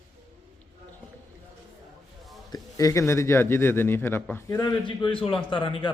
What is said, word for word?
ਤੇ ਇਹ ਕਿੰਨੇ ਦੀ ਜਾਇਜ਼ ਦੇ ਦੇਣੀ ਫਿਰ ਆਪਾਂ? ਇਹਦਾ ਵੀਰ ਜੀ ਕੋਈ ਸੋਲਾਂ ਸਤਾਰਾਂ ਨਹੀਂ ਕਰ